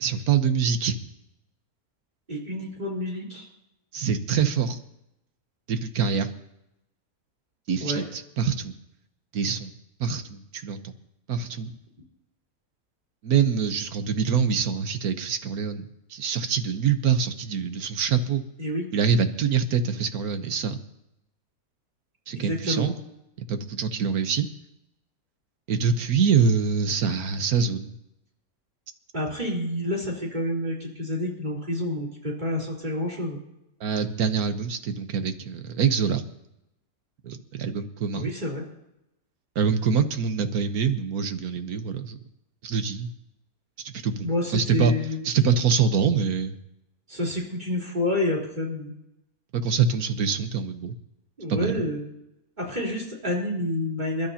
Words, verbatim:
Si on parle de musique. Et uniquement de musique? C'est très fort. Début de carrière. Des feats ouais. partout. Des sons partout. Tu l'entends partout. Même jusqu'en deux mille vingt où il sort un feat avec Frisk Orleans, qui est sorti de nulle part, sorti de, de son chapeau. Et oui. Il arrive à tenir tête à Frisk Orleans, et ça, c'est quand même puissant. Il n'y a pas beaucoup de gens qui l'ont réussi. Et depuis, euh, ça, ça zone. Après, il, là, ça fait quand même quelques années qu'il est en prison, donc il ne peut pas sortir grand-chose. Euh, dernier album, c'était donc avec, euh, avec Zola, euh, l'album commun. Oui, c'est vrai. L'album commun que tout le monde n'a pas aimé, mais moi j'ai bien aimé, voilà, je, je le dis. C'était plutôt bon. Moi, enfin, c'était pas, c'était pas transcendant, mais... Ça s'écoute une fois, et après... Après, quand ça tombe sur des sons, t'es en mode bon, c'est pas ouais, mal. Après, juste, Anime, il m'a énervé.